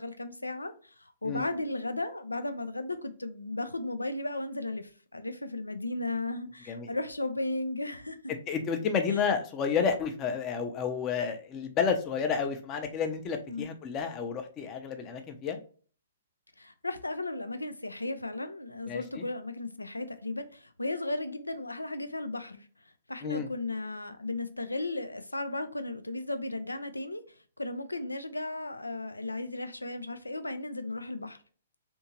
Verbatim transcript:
اشتغل كام ساعة، إمم. وبعد الغدا بعد أمّا اتغدى كنت باخد موبايلي بقى وانزل ألِف، ألِف في المدينة، جميل. أروح shopping. أنتِ أنتِ قُلتِ مدينة صغيّرة أوي ف أو أو البلد صغيّرة أوي، فمعنى كده إن أنتِ لفيتيها إمم. كلّها أو رُحتِ أغلب الأماكن فيها؟ رُحت أغلب الأماكن السياحية فعلًا، زُرت كل ماشي. الأماكن السياحية تقريبًا، وهي صغيّرة جدًا وأحلى حاجة فيها البحر، فإحنا إمم. كنا بنستغل الساعة أربعة كنا الأوتوبيس ده بيرجّعنا تاني، كنا ممكن نرجع آآ اللي عايز يريّح شوية مش عارفة إيه، وبعدين ننزل نروح البحر.